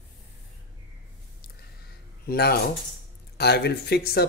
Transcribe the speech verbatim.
Now I will fix up